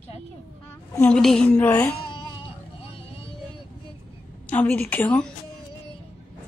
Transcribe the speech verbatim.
यहाँ भी दिख रहा है, अभी दिखेगा।